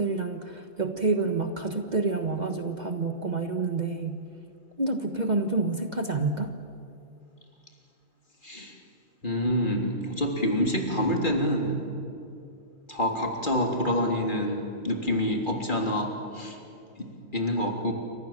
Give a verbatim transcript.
가족들이랑 옆 테이블은 막 가족들이랑 와가지고 밥 먹고 막 이러는데 혼자 뷔페 가면 좀 어색하지 않을까? 음, 어차피 음식 담을 때는 다 각자 돌아다니는 느낌이 없지 않아 있는 것 같고